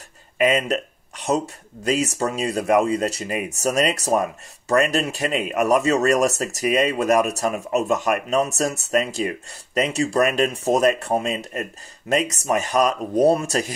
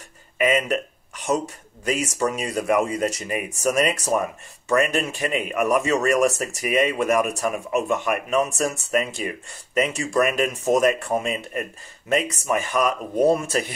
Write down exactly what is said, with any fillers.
and hope these bring you the value that you need. So the next one, Brandon Kinney. I love your realistic T A without a ton of overhyped nonsense. Thank you. Thank you, Brandon, for that comment. It makes my heart warm to hear